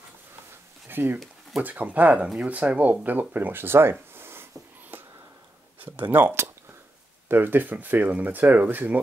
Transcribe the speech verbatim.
if you were to compare them, you would say, well, they look pretty much the same. So they're not. They're a different feel in the material. This is much